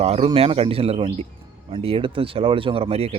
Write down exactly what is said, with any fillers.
அருமையான கண்டிஷனில் இருக்க வண்டி வண்டி எடுத்து செலவழிச்சோங்கிற மாதிரியே